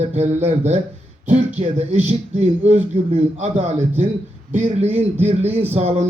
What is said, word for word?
C H P'liler de Türkiye'de eşitliğin, özgürlüğün, adaletin, birliğin, dirliğin sağlanması